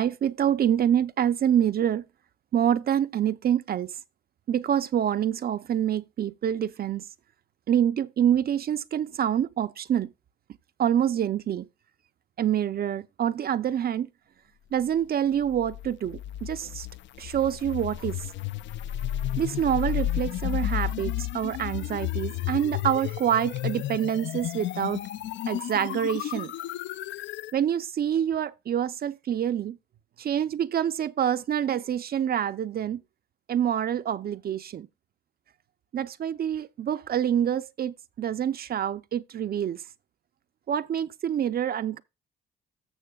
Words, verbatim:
life without internet as a mirror more than anything else because warnings often make people defense and inti- invitations can sound optional almost gently. A mirror on the other hand doesn't tell you what to do, just shows you what is. This novel reflects our habits, our anxieties, and our quiet dependencies without exaggeration. When you see your, yourself clearly, change becomes a personal decision rather than a moral obligation. That's why the book lingers, it doesn't shout, it reveals. What makes the mirror